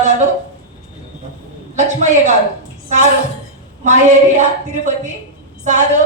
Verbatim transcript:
లక్ష్మయ్య గారు సారు, మా area Tirupati sir.